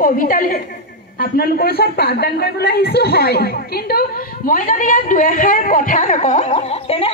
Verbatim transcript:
কবিতা আপোনালোকৰ ওচৰত পাঠদান কৰিবলৈ আহিছো হয়, কিন্তু মই যদি ইয়াত দুই এষাৰ কথা নকওঁ তেনে